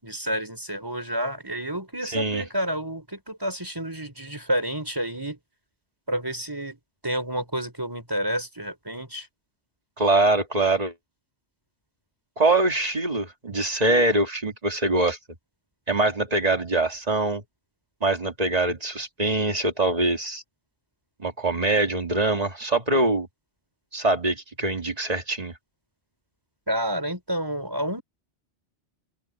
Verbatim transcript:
de séries encerrou já. E aí eu queria saber, Sim. cara, o que que tu tá assistindo de, de diferente aí, pra ver se tem alguma coisa que eu me interesso de repente. Claro, claro. Qual é o estilo de série ou filme que você gosta? É mais na pegada de ação, mais na pegada de suspense, ou talvez uma comédia, um drama? Só pra eu saber o que que eu indico certinho. Cara, então, a